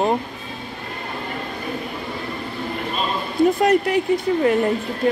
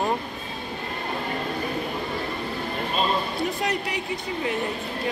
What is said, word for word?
Non fai il pecchio ci vuole,